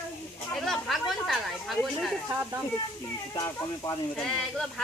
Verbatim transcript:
এগুলো ভাগন চালায়, ভাগন চালায়। খাওয়ার দাম বেশি, টাকা কমে পাওয়া যাবে।